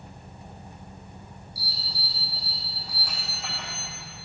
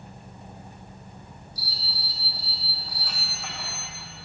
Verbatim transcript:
(no speech)